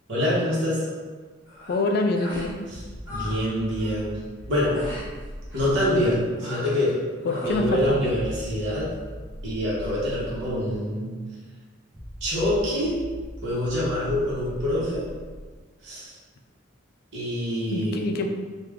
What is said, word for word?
Hola, ¿cómo estás? Hola, bien, ¿y tú? Bien, bien. Bueno, no tan bien. Fíjate que ¿Por qué? acabo de ir a la universidad y acabo de tener como un choque, podemos llamarlo, con un profe. ¿Y qué, y Y qué?